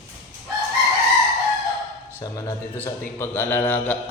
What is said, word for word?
Sama natin ito sa ating pag-alalaga.